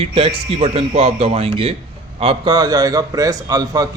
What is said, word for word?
text की button को आप दबाएंगे, आपका आ जाएगा प्रेस अल्फा की